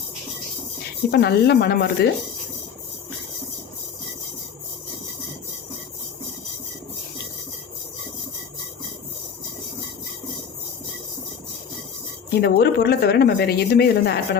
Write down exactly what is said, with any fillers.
இப்போ நல்ல மணம் வருது. இந்த ஒரு பொருளை தவிர நம்ம வேறு எதுவுமே இதில் வந்து ஆட் பண்ண